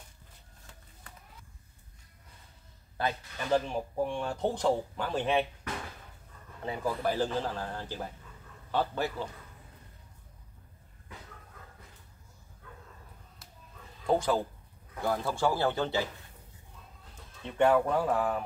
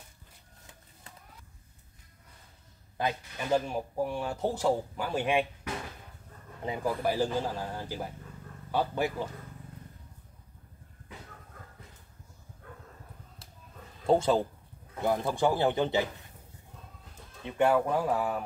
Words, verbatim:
Đây em lên một con thú xù mã mười hai, anh em coi cái bệ lưng nữa là, là anh chị bạn hết biết luôn. Thú xù rồi anh thông số nhau cho anh chị. Chiều cao của nó là